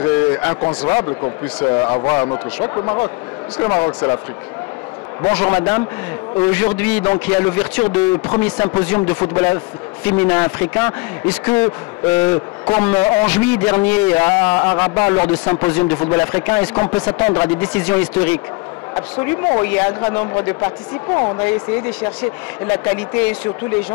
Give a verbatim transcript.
C'est inconcevable qu'on puisse avoir un autre choix que le Maroc, parce que le Maroc c'est l'Afrique. Bonjour madame, aujourd'hui donc il y a l'ouverture du premier symposium de football féminin africain. Est-ce que, euh, comme en juillet dernier à, à Rabat lors du symposium de football africain, est-ce qu'on peut s'attendre à des décisions historiques? Absolument, il y a un grand nombre de participants, on a essayé de chercher la qualité et surtout les gens